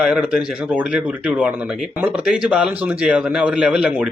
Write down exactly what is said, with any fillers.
tyre എടുത്തതിന് ശേഷം റോഡിലേക്ക് ഉരുട്ടി വിടുവാണെന്നുണ്ടെങ്കിൽ നമ്മൾ പ്രത്യേകിച്ച് ബാലൻസ് ഒന്നും ചെയ്യാതെ തന്നെ അവർ ലെവലിൽ അങ്ങ് ഓടി